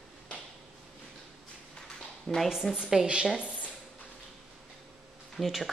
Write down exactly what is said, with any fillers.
Nice and spacious. Nutricost